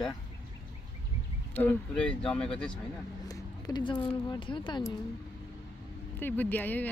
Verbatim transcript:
तर पुरै जमेको चाहिँ छैन। पुरै जमाउनु पर्थ्यो त नि। त्यही बुद्धि आयो।